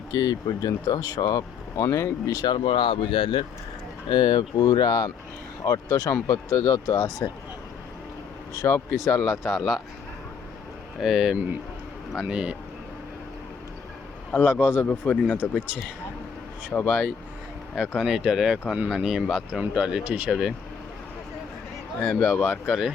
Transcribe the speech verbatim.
আজকে এই পর্যন্ত সব অনেক বিশাল বড় আবু জাহেলের পুরা অর্থ সম্পত্তি যত আছে সব কিছু আল্লাহ তাআলা মানে আল্লাহ গজবে পরিণত করছে। সবাই এখন এটারে এখন মানে বাথরুম টয়লেট হিসাবে ব্যবহার করে।